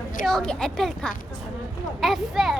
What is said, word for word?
여기 에펠탑. 에펠.